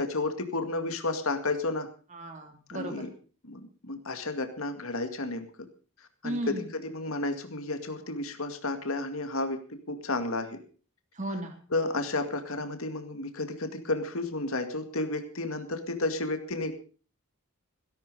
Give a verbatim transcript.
त्याच्यावरती पूर्ण विश्वास टाकायचो ना हां, आणि बरोबर. मग मग अशा घटना घडायच्या नेमकं आणि हं. कधी-कधी मग म्हणायचो मी याच्यावरती विश्वास टाकलाय आणि हा व्यक्ती खूप चांगला आहे. हो ना. तर अशा प्रकारामध्ये मग मी कधी-कधी कन्फ्यूज होऊन जायचो. ते व्यक्ती नंतर ती तशी व्यक्ती निघ